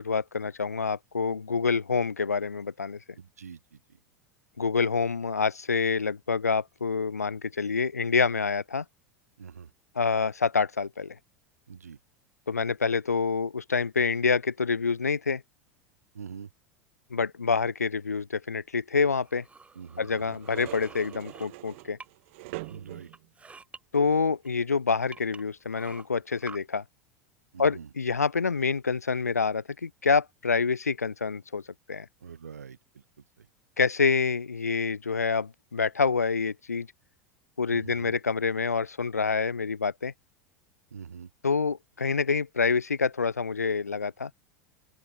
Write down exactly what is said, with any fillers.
शुरुआत करना चाहूँगा आपको गूगल होम के बारे में बताने से। जी, जी, जी। गूगल होम आज से लगभग आप मान के चलिए इंडिया में आया था हुँ, हुँ। अ, सात आठ साल पहले। जी। तो मैंने पहले तो उस टाइम पे इंडिया के तो रिव्यूज़ नहीं थे, हुँ, हुँ। बट बाहर के रिव्यूज़ डेफ़िनेटली थे वहाँ पे। हुँ, हुँ, हर हुँ, जगह हुँ। भरे पड़े थे एकदम कूट-कूट के। राइट। तो ये जो बाहर के रिव्यूज़ थे मैंने उनको अच्छे से देखा हुँ, और हुँ। यहाँ पे ना मेन कंसर्न मेरा आ रहा था कि क्या प्राइवेसी कंसर्न्स हो सकते हैं? राइट, बिल्कुल सही। कैसे ये जो है अब बैठा हुआ है ये चीज़ पूरे हुँ, हुँ, दिन हुँ। मेरे कमरे में और सुन रहा है मेरी बातें, हुँ, हुँ। तो कहीं न कहीं प्राइवेसी का थोड़ा-सा मुझे लगा था